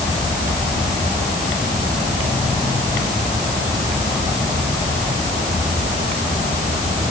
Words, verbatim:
(no speech)